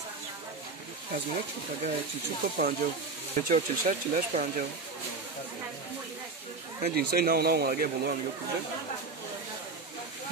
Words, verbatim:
از ما که بگه چیچو تو پانجو بچه چه شد چلش پانجو من جنسای ناو ناو آگه بلوان میگه کجا